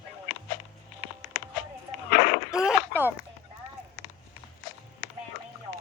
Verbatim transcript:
เออตก